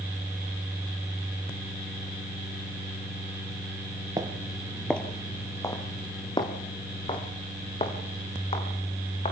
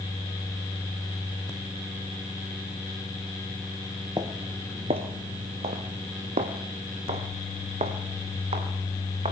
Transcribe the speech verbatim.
(no speech)